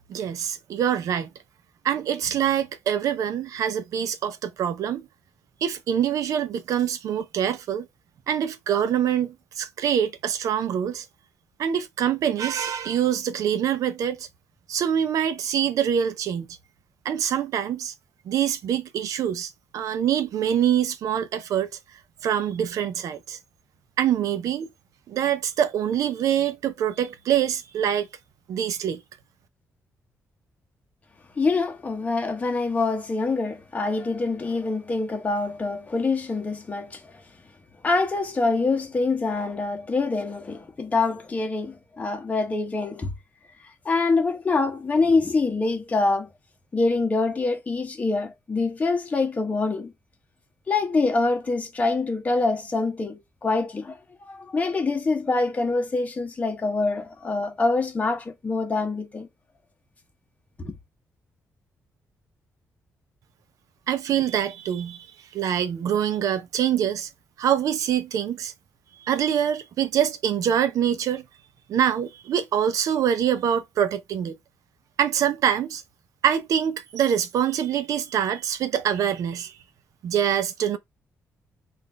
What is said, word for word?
Yes, you're right. And it's like everyone has a piece of the problem. If individual becomes more careful and if governments create a strong rules and if companies use the cleaner methods, so we might see the real change. And sometimes these big issues uh, need many small efforts from different sides. And maybe that's the only way to protect place like this lake. You know, wh- when I was younger, I didn't even think about uh, pollution this much. I just uh, used things and uh, threw them away without caring uh, where they went. And but now, when I see lake uh, getting dirtier each year, it feels like a warning. Like the earth is trying to tell us something quietly. Maybe this is why conversations like our uh, ours matter more than we think. I feel that too. Like growing up changes how we see things. Earlier, we just enjoyed nature. Now, we also worry about protecting it. And sometimes, I think the responsibility starts with awareness. Just